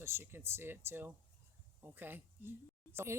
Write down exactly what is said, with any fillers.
so she can see it too. Okay. Mm-hmm. So